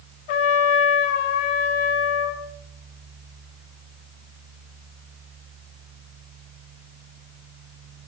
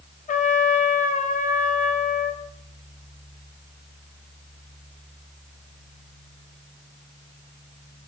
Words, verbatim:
(no speech)